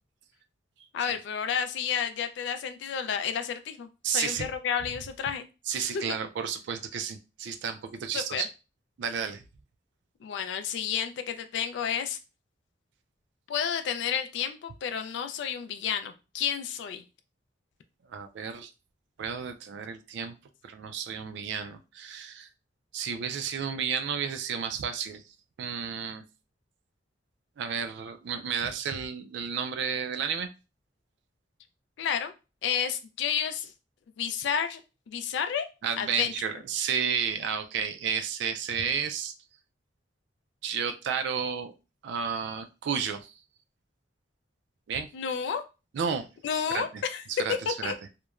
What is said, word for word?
A ver, pero ahora sí ya, ya te da sentido la- el acertijo. Soy Sí, un sí, perro que habla y usa traje. sí, sí, claro, por supuesto que sí. Sí, está un poquito Súper. chistoso. Dale, dale. Bueno, el siguiente que te tengo es, puedo detener el tiempo, pero no soy un villano. ¿Quién soy? A ver, puedo detener el tiempo, pero no soy un villano. Si hubiese sido un villano, hubiese sido más fácil. Mm, a ver, ¿me, me das el, el nombre del anime? Claro, es JoJo's Bizarre, Bizarre Adventure. Adventure. Sí, ah, ok. Ese, ese es Yotaro ah, Kujo. ¿Bien? No, No, no. espérate, espérate, espérate.